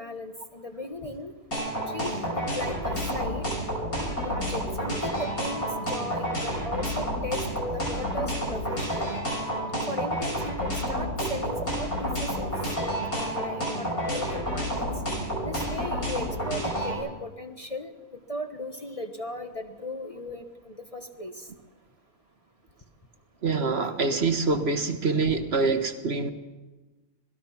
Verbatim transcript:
balance. In the beginning, treat it like a side project, something that brings joy but also takes to the waters professionally. For instance, you could start selling small pieces of silk online or local markets. This way, you explore the career potential without losing the joy that drew you in in the first place. Yeah, I see. So basically, I experiment